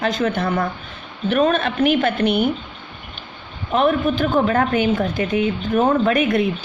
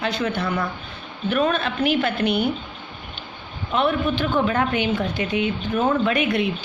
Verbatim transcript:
अश्वत्थामा। द्रोण अपनी पत्नी और पुत्र को बड़ा प्रेम करते थे। द्रोण बड़े गरीब